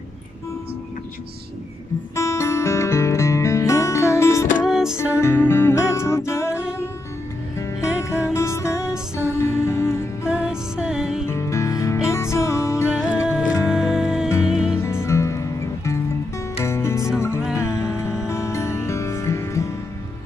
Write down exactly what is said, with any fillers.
Here comes the sun, little darling. Here comes the sun. I say it's alright. It's alright.